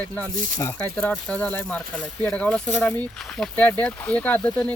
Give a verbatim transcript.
आलोय काहीतरी अडथळा झालाय, मार खालाय. पेडगावला सगळं आम्ही मोठ्या अड्ड्यात एक आदत आणि